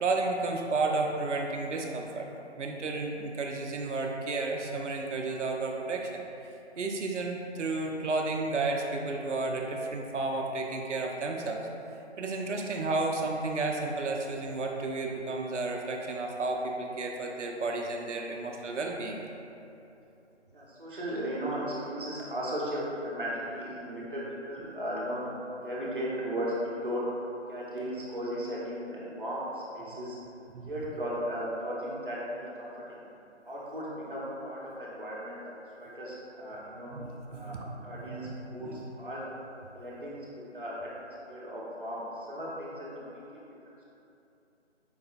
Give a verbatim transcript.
Clothing becomes part of preventing discomfort. Winter encourages inward care, summer encourages outward protection. Each season, through clothing, guides people toward a different form of taking care of themselves. It is interesting how something as simple as choosing what to wear becomes a reflection of how people care for their bodies and their emotional well being. Yeah, social, uh, you know, experiences also shift dramatically in winter. People, uh, you know, gravitate towards indoor gatherings, cozy settings, and warm spaces. Layered cloth, uh, clothing that feel comforting. Outfits become part of the environment. Sweaters, uh, you know, uh, cardigans, boots, all blending with the atmosphere of warmth. Summer brings a completely different